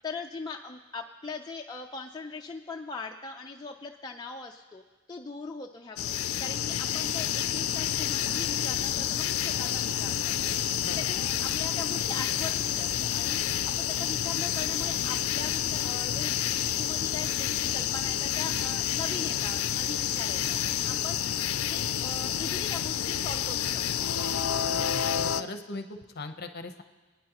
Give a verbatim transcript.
तर जी मा अं, आपलं जे अ, कॉन्सन्ट्रेशन पण वाढतं आणि जो आपला तणाव असतो, तो दूर होतो ह्या गोष्टी. कारण की आपण जर एक एक तास कुणाचाही विचार न करता फक्त स्वतःचा विचार करतो. त्याच्याने आपल्याला त्या गोष्टी आठवत नाही जास्त आणि आपण त्याचा विचार न करण्यामुळे आपल्या विचार अ, जे बुद्धीमध्ये ज्या गोष्टी कल्पना येतात त्या अ, नवीन येतात, नवीन विचार येतात आणि आपण म्हणजे इझिली त्या गोष्टी सॉल्व्ह करू शकतो. खरंच तुम्ही खूप छान प्रकारे सांगितलं